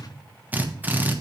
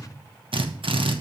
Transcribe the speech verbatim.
(no speech)